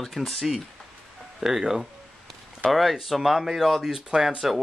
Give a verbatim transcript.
can see. There you go. Alright, so Mom made all these plants at work.